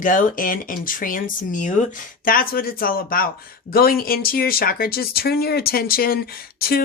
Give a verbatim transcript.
go in and transmute. That's what it's all about. Going into your chakra, just turn your attention to